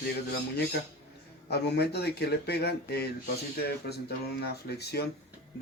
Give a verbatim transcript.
pliegues de la muñeca. Al momento de que le pegan, el paciente debe presentar una flexión